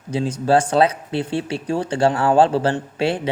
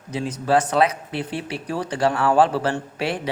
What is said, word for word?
Jenis bus select P V P Q tegang awal beban P dan